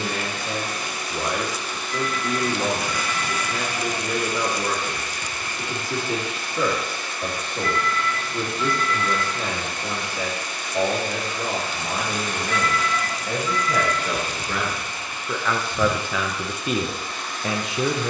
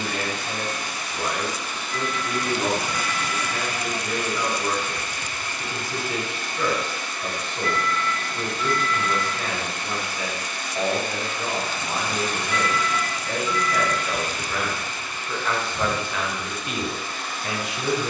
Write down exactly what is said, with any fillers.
answer, right? Think really long. You can't live here without working. It consisted first of swords. With whip in your hand, one said, all heads off, my old name. Every head fell to the ground. You're outside the town for the field, and should her